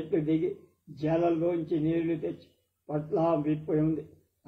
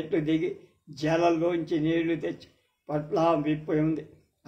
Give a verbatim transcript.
చెట్టు దిగి జలలోంచి నీళ్లు తెచ్చి పట్ల విప్పి ఉంది.